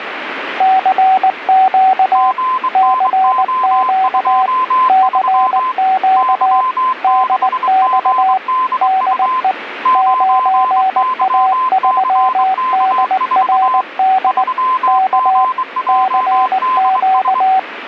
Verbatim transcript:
(no speech)